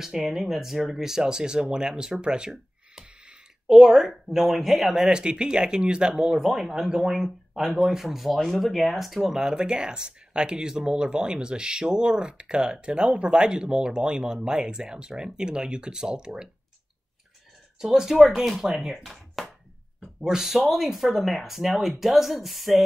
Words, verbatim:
understanding that's zero degrees Celsius and one atmosphere pressure. Or knowing, hey, I'm at S T P, I can use that molar volume. I'm going, I'm going from volume of a gas to amount of a gas. I could use the molar volume as a shortcut. And I will provide you the molar volume on my exams, right? Even though you could solve for it. So let's do our game plan here. We're solving for the mass. Now, it doesn't say